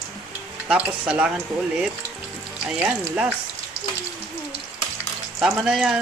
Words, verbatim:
Tapos salangan ko ulit. Ayan, last. Tama na yan.